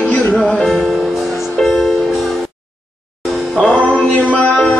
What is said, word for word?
You're right on your mind.